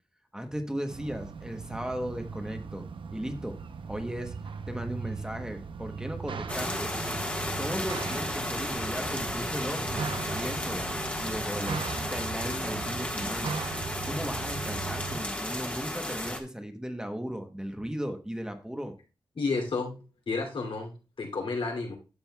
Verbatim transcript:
Antes tú decías, el sábado desconecto y listo. Hoy es, te mandé un mensaje, ¿por qué no contestaste? Todo tienes que ser inmediato, incluso los tropiezos, luego los deadlines del fin de semana. ¿Cómo vas a descansar si uno nunca terminas de salir del laburo, del ruido y del apuro? Y eso, quieras o no, te come el ánimo.